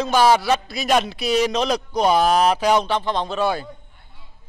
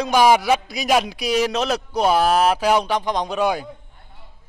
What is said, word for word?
Nhưng mà rất ghi nhận cái nỗ lực của thầy Hồng trong pha bóng vừa rồi.